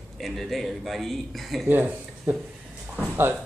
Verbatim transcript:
End of the day, everybody eat. Yeah. uh,